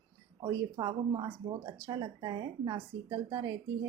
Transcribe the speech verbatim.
और ये फागुन मास बहुत अच्छा लगता है, ना शीतलता रहती है